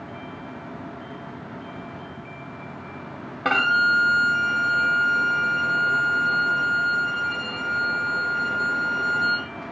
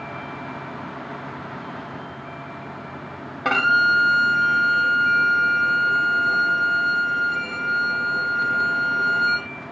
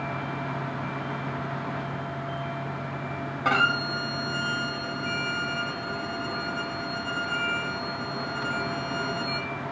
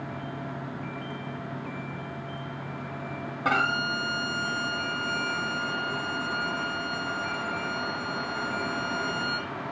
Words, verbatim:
(no speech)